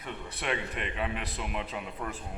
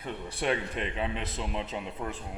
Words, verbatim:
This is a second take. I missed so much on the first one.